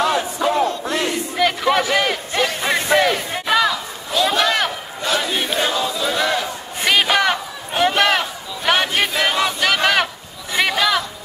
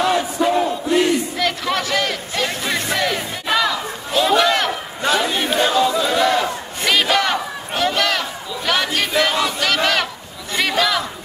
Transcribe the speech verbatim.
Passe complice, étrangers, expulsés, là, on meurt, la différence de l'heure.